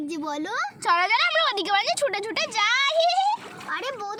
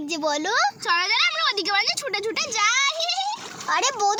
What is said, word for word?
যে বলো চলো চলো আমরা ওদিকে বাড়ি ছুটে ছুটে যাই। আরে বৌদি